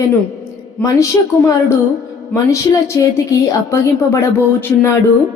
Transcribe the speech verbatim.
నేను మనుష్య కుమారుడు మనుషుల చేతికి అప్పగింపబడబోచున్నాడు.